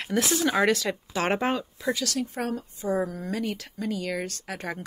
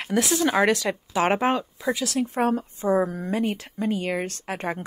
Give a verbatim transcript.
And this is an artist I've thought about purchasing from for many, many years at Dragon